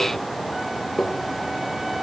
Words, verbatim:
(no speech)